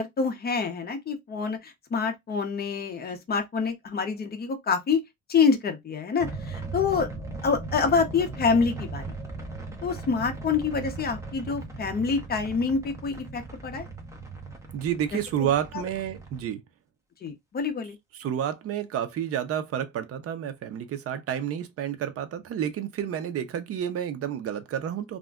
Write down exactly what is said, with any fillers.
तो हैं, है ना कि फ़ोन स्मार्टफ़ोन ने अ, स्मार्टफ़ोन ने हमारी ज़िंदगी को काफ़ी चेंज कर दिया है ना? तो अब अब आती है फैमिली की बारी। तो स्मार्टफ़ोन की वज़ह से आपकी जो फैमिली टाइमिंग पे कोई इफ़ेक्ट पड़ा है? जी, देखिए जैसे कि शुरुआत क्या में जी, जी, बोलिए, बोलिए। शुरुआत में काफ़ी ज़्यादा फ़र्क पड़ता था, मैं फैमिली के साथ टाइम नहीं स्पेंड कर पाता था, लेकिन फिर मैंने देखा कि ये मैं एकदम गलत कर रहा हूँ, तो